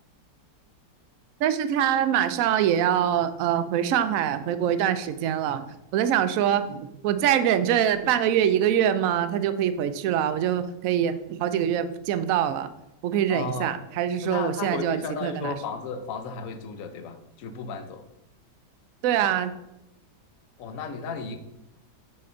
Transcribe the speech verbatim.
但是他马上也要呃回上海回国一段时间了，我在想说，我再忍这半个月一个月嘛，他就可以回去了，我就可以好几个月见不到了，我可以忍一哦，下，还是说我那他他现在就要即回去相当于刻跟他说？说房子房子还会租着，对吧？就是不搬走。对啊，哦，那你那你